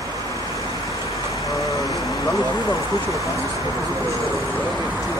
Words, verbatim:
Da li bi bilo slučajno